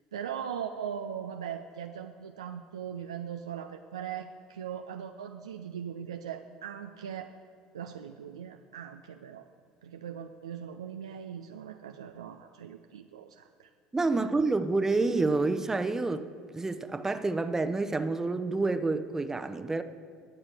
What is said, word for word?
Però, vabbè, viaggiando tanto, vivendo sola per parecchio, ad oggi ti dico mi piace anche la solitudine, anche però, perché poi quando io sono con i miei sono una caciatona, cioè io grido sempre. No, ma quello pure io, io- cioè io, se sto- a parte che vabbè, noi siamo solo due con i cani, però